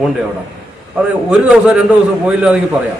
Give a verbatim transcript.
ഉണ്ട് അവിടെ. അത് ഒരു ദിവസം രണ്ട് ദിവസം പോയില്ല എന്നെങ്കിൽ പറയാം.